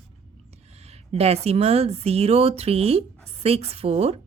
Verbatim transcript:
Decimal zero three six four